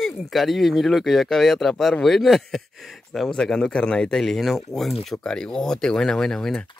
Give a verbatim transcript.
Un caribe, mire lo que yo acabé de atrapar, buena. Estábamos sacando carnadita y le dije, no, uy, mucho caribote, buena, buena, buena.